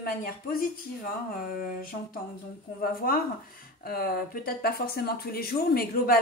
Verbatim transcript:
de manière positive, hein, euh, j'entends. Donc on va voir, euh, peut-être pas forcément tous les jours, mais globalement,